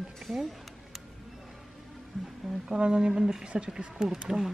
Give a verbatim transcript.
Ale no nie będę pisać jakie skórki.